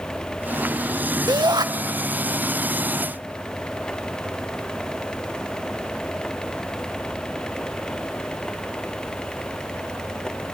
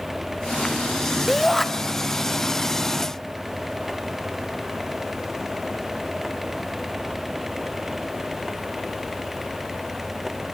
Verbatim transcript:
(no speech)